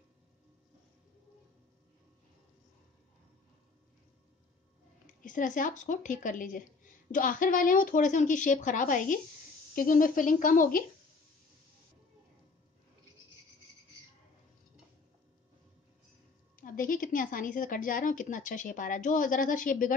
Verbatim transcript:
इस तरह से आप उसको ठीक कर लीजिए। जो आखिर वाले हैं वो थोड़े से उनकी शेप ख़राब आएगी क्योंकि उनमें फिलिंग कम होगी। अब देखिए कितनी आसानी से कट जा रहा है और कितना अच्छा शेप आ रहा है। जो ज़रा सा शेप बिगड़